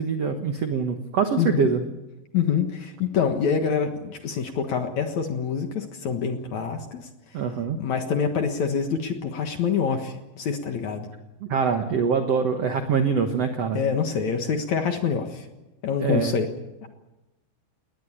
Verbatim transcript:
em segundo. Quase com certeza. Uhum. Então, e aí a galera, tipo assim, a gente colocava essas músicas, que são bem clássicas, uhum. mas também aparecia às vezes do tipo Rachmaninoff, não sei se tá ligado. Cara, eu adoro, é Rachmaninoff, né, cara? É, não sei, eu sei que é Rachmaninoff, é um russo aí.